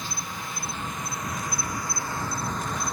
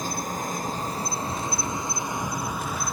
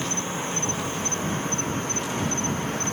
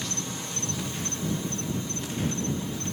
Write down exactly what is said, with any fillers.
(no speech)